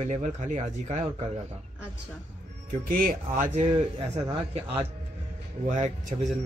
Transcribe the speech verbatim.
Available खाली आज ही का है और कर रहा था। अच्छा। क्योंकि आज ऐसा था कि आज वो है छब्बीस जनवरी